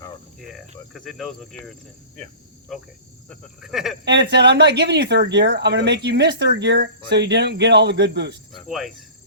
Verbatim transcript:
power complete. Yeah, because it knows what gear it's in. Yeah. Okay. And it said, I'm not giving you third gear. I'm going to make you miss third gear right. so you didn't get all the good boost. Right. Twice.